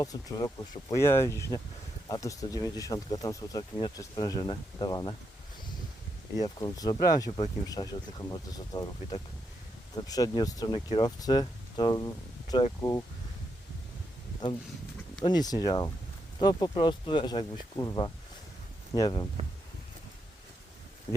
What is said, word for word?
Po co człowieku jeszcze pojeździć, nie? A tu sto dziewięćdziesiąt, tam są takie mniejsze sprężyny dawane. I ja w końcu zabrałem się po jakimś czasie od tych amortyzatorów i tak te przednie od strony kierowcy, to człowieku tam, no nic nie działo. To po prostu, wiesz, jakbyś kurwa, nie wiem,